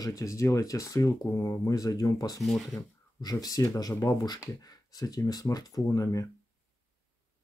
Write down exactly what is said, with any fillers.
Сделайте ссылку, мы зайдем, посмотрим. Уже все, даже бабушки с этими смартфонами.